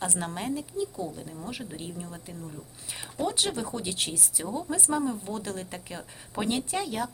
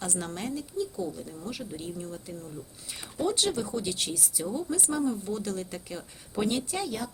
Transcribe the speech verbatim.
а знаменник ніколи не може дорівнювати нулю. Отже, виходячи із цього, ми з вами вводили таке поняття, як